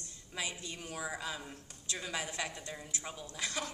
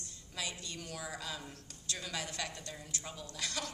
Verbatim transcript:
might be more um, driven by the fact that they're in trouble now.